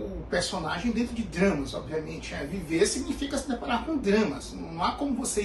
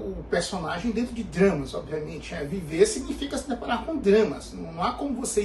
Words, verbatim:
o personagem dentro de dramas, obviamente. É, viver significa se deparar com dramas. Não há como você